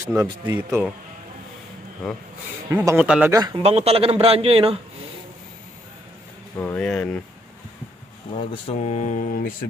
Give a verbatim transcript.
snubs dito. Huh? Hmm, bango talaga. Bango talaga ng brand new eh, no? Oh, ayan. Mga gustong Mitsubishi